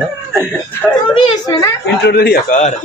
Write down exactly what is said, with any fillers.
तू भी इसमें ना इंट्रो लिया कर।